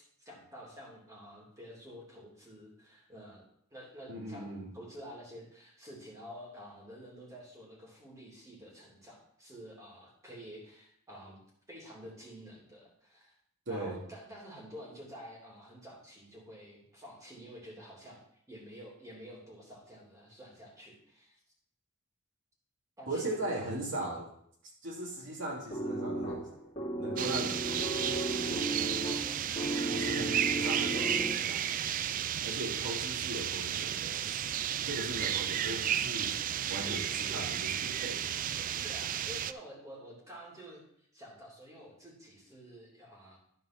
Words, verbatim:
讲到像呃，别人说投资，呃，那那像投资啊那些事情，然后啊、呃，人人都在说那个复利系的成长是啊、呃，可以啊、呃，非常的惊人的。对。然后但但是很多人就在啊、呃、很早期就会放弃，因为觉得好像也没有也没有多少这样子算下去。不过现在也很少，就是实际上其实很少能能做到。而且投资是有投资的，这个是没有投资，是完全是他的事情。对啊，因为这个我我我刚刚就想到说，因为我自己是啊